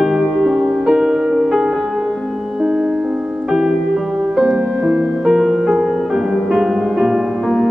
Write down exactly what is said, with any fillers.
(no speech)